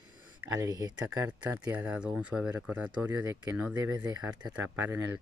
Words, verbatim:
Al elegir esta carta te ha dado un suave recordatorio de que no debes dejarte atrapar en el